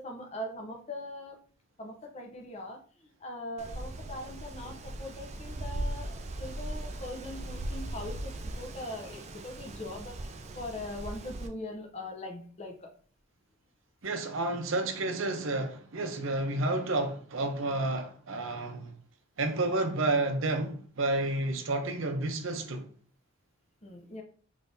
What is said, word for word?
some uh, some of the some of the criteria, uh, some of the parents are not supportive till the till the person choosing houses without a without a job for uh, one to two year, uh, like like Yes, on such cases, uh, yes, uh, we have to up, up, uh, um, empower by them by starting a business too. mm, yeah.